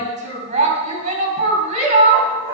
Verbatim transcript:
To rock you in a burrito.